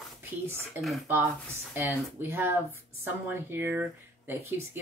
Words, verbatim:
piece in the box, and we have someone here that keeps giving